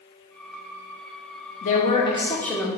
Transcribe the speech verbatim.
There were exceptional